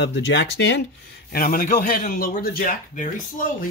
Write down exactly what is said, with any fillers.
of the jack stand, and I'm going to go ahead and lower the jack very slowly.